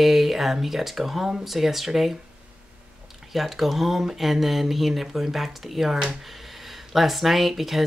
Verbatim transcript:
Um, he got to go home. So yesterday he got to go home, and then he ended up going back to the E R last night because